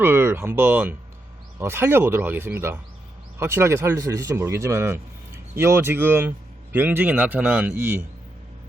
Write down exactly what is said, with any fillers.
를 한번 어, 살려보도록 하겠습니다. 확실하게 살릴 수 있을지 모르겠지만은 이 지금 병증이 나타난 이